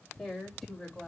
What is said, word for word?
there to request